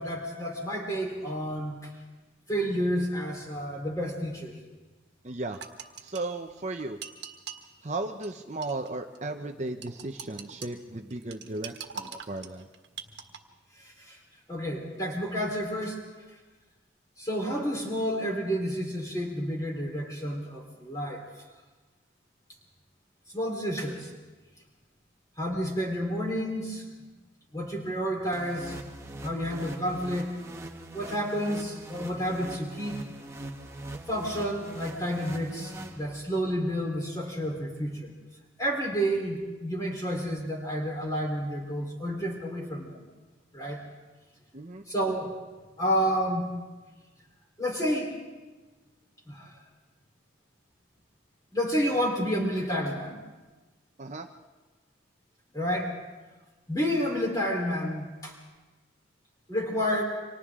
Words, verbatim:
that's that's my take on failures as uh, the best teachers. Yeah. So for you, how do small or everyday decisions shape the bigger direction of our life? Okay, textbook answer first. So, how do small everyday decisions shape the bigger direction of life? Small decisions. How do you spend your mornings? What you prioritize? How you handle conflict? What happens or what habits you keep? Function like tiny bricks that slowly build the structure of your future. Every day, you make choices that either align with your goals or drift away from them, right? Mm-hmm. So, um, let's say, let's say you want to be a military man, Uh-huh. right? Being a military man required